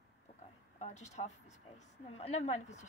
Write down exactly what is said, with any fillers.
Poor guy. Oh, just half of his face. Never, never mind if it's just